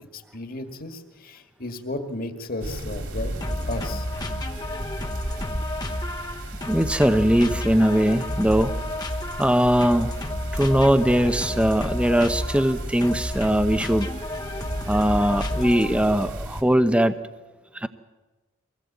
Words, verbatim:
experiences is what makes us, uh, well, us. It's a relief in a way, though, uh, to know there's uh, there are still things uh, we should uh, we uh, hold that